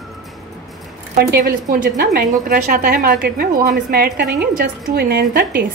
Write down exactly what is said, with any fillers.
One table spoon जितना mango crush आता है मार्केट में वो हम इसमें ऐड करेंगे, just to enhance the test.